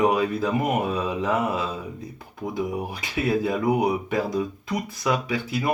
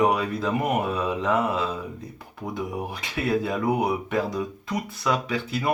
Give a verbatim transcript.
Alors évidemment, euh, là, euh, les propos de Rokhaya Diallo euh, perdent toute sa pertinence.